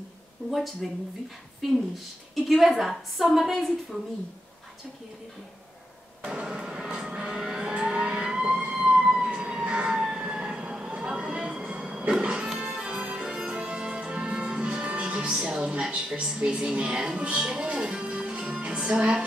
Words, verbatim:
watch the movie, finish. Ikiweza, summarize it for me. Acha kelele. Thank you so much for squeezing me in. Oh, sure. I'm so happy.